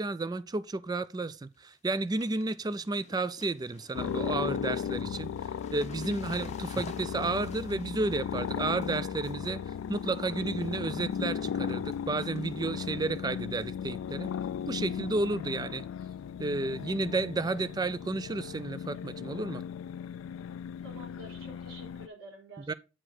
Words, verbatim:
zaman çok çok rahatlarsın. Yani günü gününe çalışmayı tavsiye ederim sana bu ağır dersler için. Ee, bizim hani tıp fakültesi ağırdır ve biz öyle yapardık. Ağır derslerimize mutlaka günü gününe özetler çıkarırdık. Bazen video şeylere kaydederdik, teyiplere. Bu şekilde olurdu yani. Ee, yine de daha detaylı konuşuruz seninle Fatmacığım, olur mu? Tamamdır. Çok teşekkür ederim gerçekten. Ben